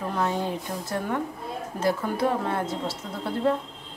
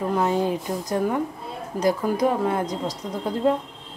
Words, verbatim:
to my YouTube channel देखंतु आम आज प्रस्तुत करवा